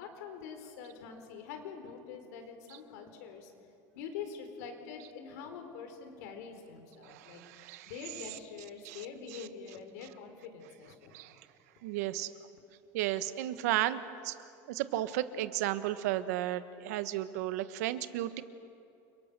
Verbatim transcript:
Apart from this, uh, Jhansi, have you noticed that in some cultures, beauty is reflected in how a person carries themselves, like their gestures, their behavior, and their confidence as well? Yes, yes. In France, it's a perfect example for that, as you told. Like French beauty